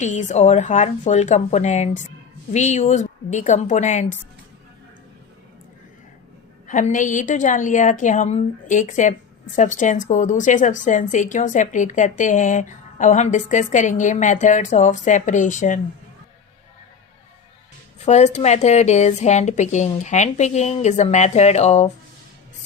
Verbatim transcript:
impurities or harmful components. We use decomponents. हमने ये तो जान लिया कि हम एक सब्सटेंस को दूसरे सब्सटेंस से क्यों सेपरेट करते हैं. अब हम डिस्कस करेंगे methods of separation. First method is hand picking. Hand picking is a method of